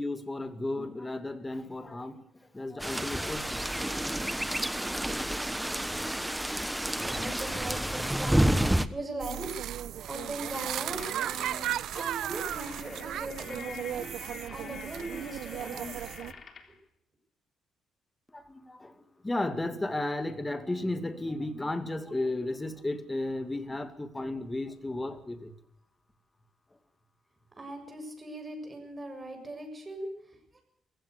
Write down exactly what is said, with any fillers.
use for a good rather than for harm? That's the ultimate question. I think like extra vigilance, something that Yeah, that's the uh, like adaptation is the key. We can't just uh, resist it. Uh, we have to find ways to work with it. and to steer it in the right direction.